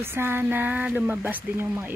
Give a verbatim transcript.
Sana lumabas din yung mga